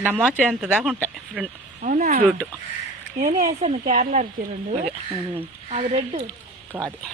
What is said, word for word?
నమ్మొచ్చు ఎంత దాకా ఉంటాయి ఫ్రూట్. అవునా? ఫ్రూట్ నేనే వేసాను కేరళ రెండు, అది రెడ్ కాదు.